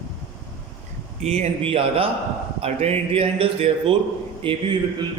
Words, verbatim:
A and B are the alternating angles, therefore A B will